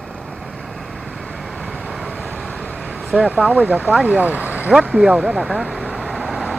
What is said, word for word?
Xe pháo bây giờ quá nhiều, rất nhiều nữa là khác.